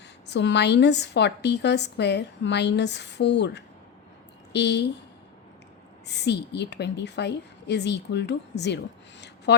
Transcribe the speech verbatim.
So minus forty का square minus four ए सी, ये twenty five is equal to zero.